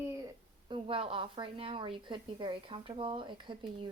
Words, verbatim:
well off right now, or you could be very comfortable. It could be you